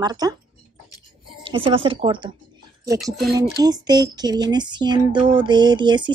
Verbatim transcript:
marca. Ese va a ser corto. Y aquí tienen este que viene siendo de dieciséis.